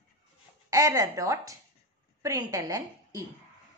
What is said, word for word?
error dot println e.